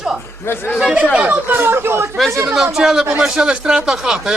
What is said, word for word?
Що? Ми ще не навчили, бо ми ще лише третя хата.